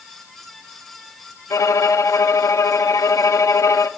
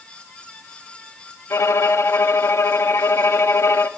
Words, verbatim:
(no speech)